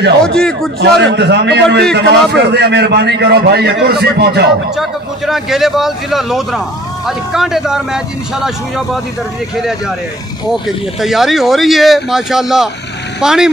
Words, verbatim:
फौजी गुज्जर कबड्डी क्लब मेहरबानी करो भाई कुर्सी पहुंचाओ। चक गुजरा गेलेवाल जिला लोधरा आज कांटेदार मैच इंशाल्लाह शुजाबाद की तरफ से खेला जा रहा है। ओके जी तैयारी हो रही है माशाल्लाह। पानी